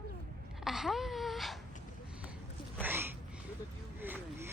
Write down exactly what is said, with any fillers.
Aha!